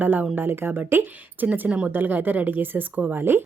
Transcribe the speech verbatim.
అలా ఉండాలి కాబట్టి చిన్న చిన్న ముద్దలుగా అయితే రెడీ చేసేసుకోవాలి.